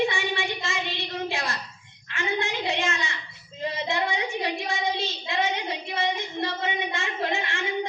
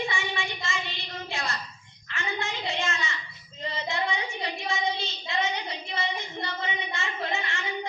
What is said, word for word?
आणि माझी car ready करून ठेवा. आनंदाने घरी आला. दरवाजाची घंटी वाजवली. दरवाजा घंटी वाजवली. पुन्हा दार खोलून आनंद